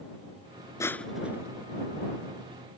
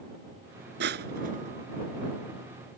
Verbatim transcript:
(no speech)